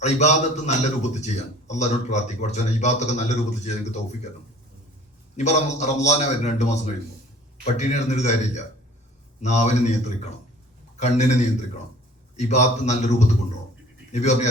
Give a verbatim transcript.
ഇബാദത്ത് നല്ല രൂപത്തിൽ ചെയ്യാൻ അള്ളാഹിനോട് പ്രാർത്ഥിക്കും. പഠിച്ചാൽ ഇബാദത്തൊക്കെ നല്ല രൂപത്തിൽ ചെയ്യാൻ എനിക്ക് തൗഫീഖ് തരണം. ഇനിയിപ്പോൾ റമളാനെ വരുന്ന രണ്ട് മാസം കഴിയുമ്പോൾ പട്ടിണി ഇടുന്നൊരു കാര്യമില്ല. നാവിനെ നിയന്ത്രിക്കണം, കണ്ണിനെ നിയന്ത്രിക്കണം, ഇബാദത്ത് നല്ല രൂപത്തിൽ കൊണ്ടുപോകണം. നബി പറഞ്ഞ